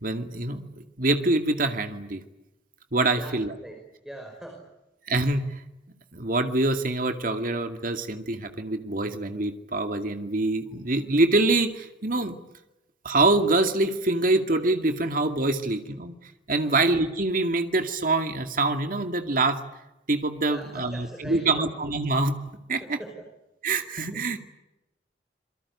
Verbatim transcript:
When you know we have to eat with our hand only. What I feel like. Right. Yeah. And what we were saying about chocolate or girls, same thing happened with boys when we eat pav bhaji, and we, we literally, you know, how girls lick finger is totally different how boys lick, you know. And while licking, we make that song uh, sound, you know, that last tip of the uh, That's finger right. come up from our mouth.